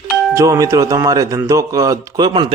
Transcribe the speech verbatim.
જો મિત્રો તમારે ધંધો કોઈ પણ